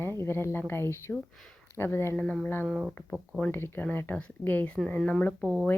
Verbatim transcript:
ഇവരെല്ലാം കഴിച്ചു. അപ്പോൾ തന്നെ നമ്മൾ അങ്ങോട്ട് പൊയ്ക്കൊണ്ടിരിക്കുകയാണ് കേട്ടോ ഗെയ്സ്. നമ്മൾ പോയ